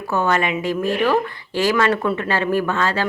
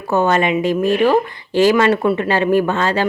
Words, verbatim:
అనుకోవాలండి. మీరు ఏమనుకుంటున్నారు? మీ బాధ